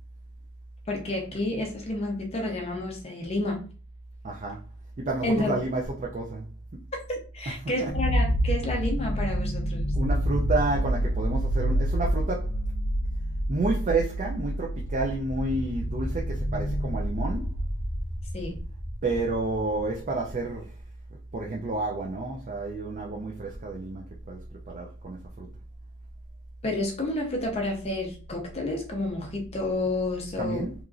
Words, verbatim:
porque aquí esos limoncitos los llamamos eh, lima. Ajá. Y para nosotros la Entonces, lima es otra cosa. ¿qué es, para la- qué es la lima para vosotros? Una fruta con la que podemos hacer un... Es una fruta muy fresca, muy tropical y muy dulce que se parece como a limón, Sí, pero es para hacer, por ejemplo, agua, ¿no? O sea, hay un agua muy fresca de lima que puedes preparar con esa fruta. pero es como una fruta para hacer cócteles, como mojitos o... También.